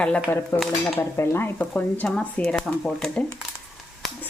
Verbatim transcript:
கடலைப்பருப்பு உளுந்தப்பருப்பு எல்லாம் இப்போ கொஞ்சமாக சீரகம் போட்டுட்டு